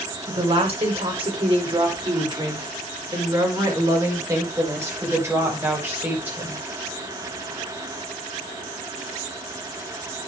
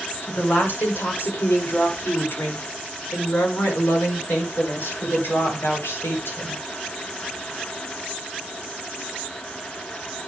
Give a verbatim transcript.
The last intoxicating draught he would drink, in reverent loving thankfulness for the draught vouchsafed him.